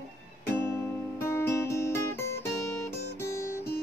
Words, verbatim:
(no speech)